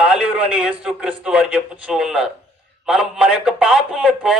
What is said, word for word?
కాలేరు అని యేసుక్రీస్తు వారు చెప్పుచూ ఉన్నారు. మనం మన యొక్క పాపము పో